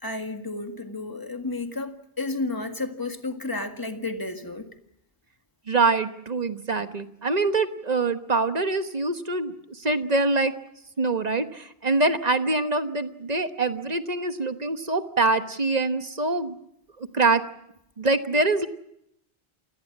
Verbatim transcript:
I don't know. Makeup is not supposed to crack like the dessert. Right, true, exactly. I mean, the uh, powder is used to sit there like snow, right? And then at the end of the day, everything is looking so patchy and so cracked. Like there is